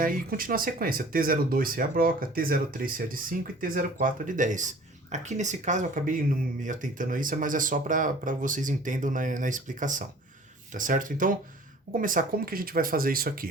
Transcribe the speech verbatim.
E continua a sequência, T zero dois se é a broca, T zero três se é a de cinco e T zero quatro a de dez. Aqui nesse caso eu acabei não me atentando a isso, mas é só para vocês entendam na, na explicação, tá certo? Então, vamos começar como que a gente vai fazer isso aqui.